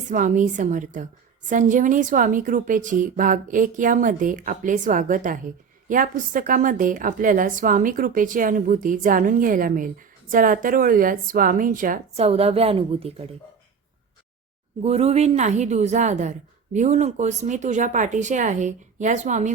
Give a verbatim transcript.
स्वामी समर्थ. संजीवनी स्वामी कृपेची भाग एक यामध्ये आपले स्वागत आहे. या पुस्तकामध्ये आपल्याला स्वामी कृपेची अनुभूती जाणून घ्यायला मिळेल. चला तर वळूयात स्वामींच्या चौदाव्या अनुभूतीकडे. गुरुविन नाही दुजा आधार, भिवू नकोस मी तुझ्या पाठीशी आहे. या स्वामी